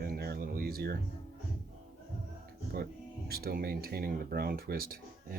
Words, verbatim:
in there a little easier, but we're still maintaining the brown twist